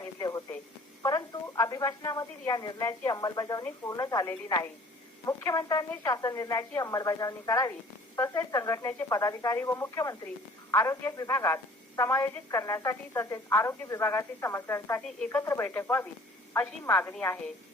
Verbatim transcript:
सांगितले होते, परंतु अभिभाषणामधील या निर्णयाची अंमलबजावणी पूर्ण झालेली नाही. मुख्यमंत्र्यांनी शासन निर्णयाची अंमलबजावणी करावी, तसेच संघटनेचे पदाधिकारी व मुख्यमंत्री आरोग्य विभागात समायोजित करण्यासाठी तसेच आरोग्य विभागातील समस्यांसाठी एकत्र बैठक व्हावी अशी मागणी आहे.